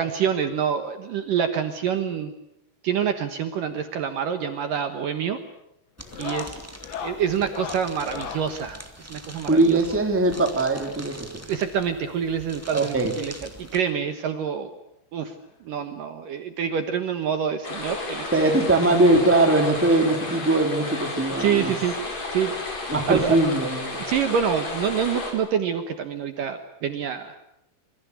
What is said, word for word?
canciones, no. La canción, tiene una canción con Andrés Calamaro llamada Bohemio y es, es una cosa maravillosa. Es una cosa maravillosa. Julio Iglesias es el papá de Julio Iglesias. Exactamente, Julio Iglesias es el padre okay. de Julio Iglesias. Y créeme, es algo, uff, no, no, eh, te digo, entré en un modo de señor. Pero ya te está mal de claro, en este tipo de música. Sí, sí, sí, sí. Más al, al, sí, bueno, no, no, no te niego que también ahorita venía